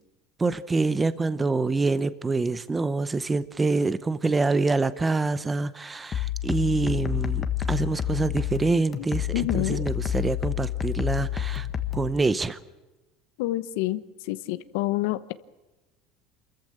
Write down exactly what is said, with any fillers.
porque ella cuando viene, pues no, se siente como que le da vida a la casa y mm, hacemos cosas diferentes, entonces Ujú. me gustaría compartirla con ella. Uy, sí, sí, sí. O uno,